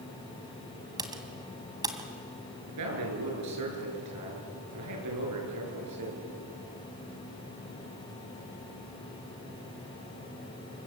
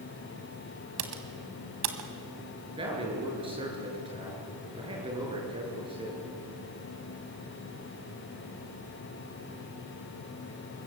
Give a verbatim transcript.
I didn't look a certain at the time. I had to go very carefully. Said,